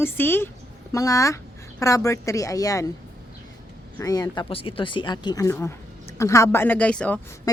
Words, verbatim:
Si mga rubber tree, ayan. Ayan, tapos ito si aking ano, oh. Ang haba na guys, oh. May